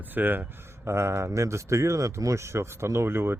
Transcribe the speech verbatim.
Це недостовірно, тому що встановлювати